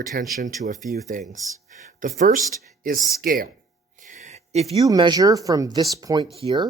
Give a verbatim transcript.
attention to a few things. The first is scale. If you measure from this point here